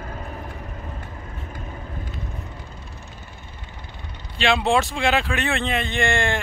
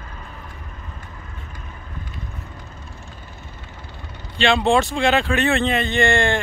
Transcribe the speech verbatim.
यहाँ बोट्स वगैरह खड़ी हुई हैं। ये